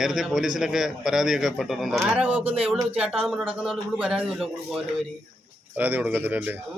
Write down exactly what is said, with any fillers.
നേരത്തെ പോലീസിലൊക്കെ പരാതിയൊക്കെ പെട്ടിട്ടുണ്ടോ? ആരാ നോക്കുന്നത്? എവിടെ ചേട്ടാന്ന് നടക്കുന്നവൾ ഇവിടെ പരാതി വല്ലോ പരാതി കൊടുക്കത്തില്ലല്ലേ?